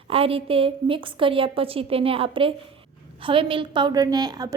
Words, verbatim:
આ રીતે મિક્સ કર્યા પછી તેને આપણે હવે મિલ્ક પાવડરને આપણે